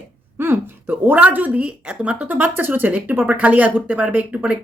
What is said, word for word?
হুম তো ওরা যদি এত মাত্র তো বাচ্চা ছিল ছেলে, একটু পর পর খালি গায়ে ঘুরতে পারবে, একটু পরে